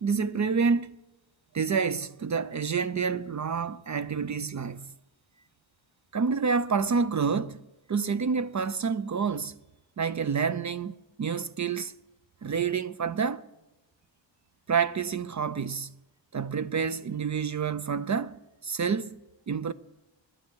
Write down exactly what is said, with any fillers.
It is a prevent desires to the essential long activities life. Come to the way of personal growth to setting a personal goals like a learning new skills, reading for the practicing hobbies that prepares individual for the self improvement.